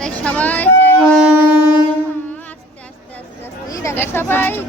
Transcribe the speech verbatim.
সবাই আস্তে আস্তে আস্তে আস্তে সবাই